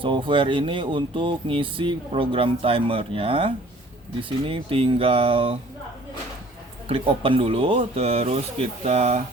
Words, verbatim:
Software ini untuk ngisi program timernya. Di sini tinggal klik open dulu, terus kita